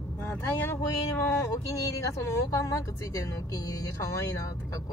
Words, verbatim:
まあタイヤのホイールもお気に入りがその王冠マークついてるのお気に入りで可愛いなってかっこ